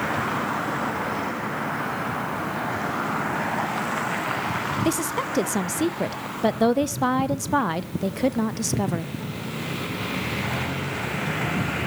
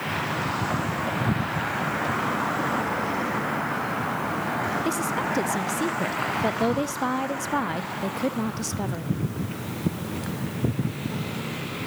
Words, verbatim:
They suspected some secret, but though they spied and spied, they could not discover it.